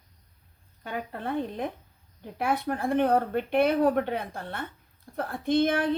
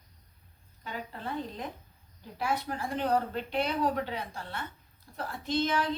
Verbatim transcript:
Correct ಅಲ್ಲ? ಇಲ್ಲೇ detachment ಅಂದರೆ ನೀವು ಅವ್ರು ಬಿಟ್ಟೇ ಹೋಗ್ಬಿಟ್ರಿ ಅಂತಲ್ಲ, ಅಥವಾ ಅತಿಯಾಗಿ